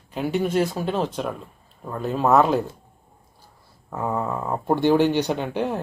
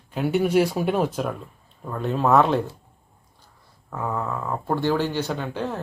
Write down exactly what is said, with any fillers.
Continue చేసుకుంటూనే వచ్చారు వాళ్ళు వాళ్ళు ఏం మారలేదు. అప్పుడు దేవుడు ఏం చేశాడంటే